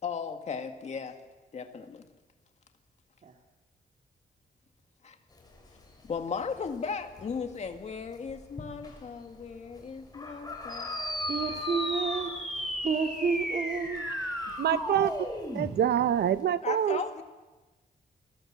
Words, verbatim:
Oh, okay, yeah, definitely. Yeah. Well, Monica's back. We were saying, where is Monica? Where is Monica? Here she is. Here she is. My daddy had died. My daddy.